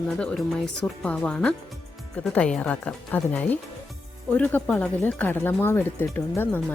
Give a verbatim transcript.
ുന്നത് ഒരു മൈസൂർ പാവാണ്. ഇത് തയ്യാറാക്കാം. അതിനായി ഒരു കപ്പ് അളവിൽ കടലമാവ് എടുത്തിട്ടുണ്ട്. നന്നായി